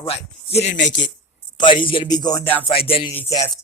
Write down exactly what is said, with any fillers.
Right, you didn't make it, but he's going to be going down for identity theft.